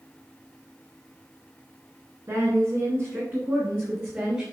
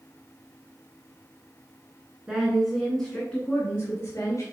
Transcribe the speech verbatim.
That is in strict accordance with the Spanish